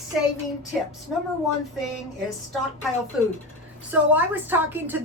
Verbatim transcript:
saving tips. Number one thing is stockpile food. So I was talking to